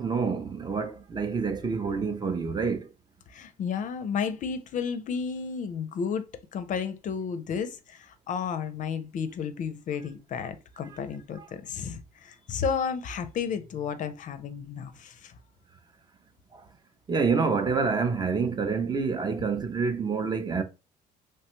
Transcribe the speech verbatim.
know what life is actually holding for you, right? Yeah, might be it will be good comparing to this, or might be it will be very bad comparing to this. So I'm happy with what I'm having now. Yeah, you know, whatever I am having currently, I consider it more like